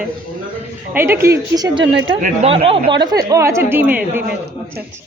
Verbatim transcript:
এইটা কি কিসের জন্য? এটা ও বরফের, ও আচ্ছা ডিমের ডিমের আচ্ছা আচ্ছা।